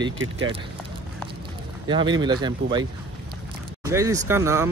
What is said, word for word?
KitKat यहाँ भी नहीं मिला शैम्पू भाई। गाइस इसका नाम